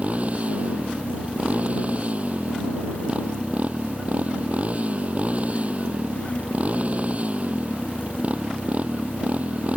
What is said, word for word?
(no speech)